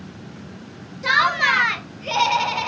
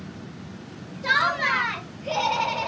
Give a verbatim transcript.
Thomas!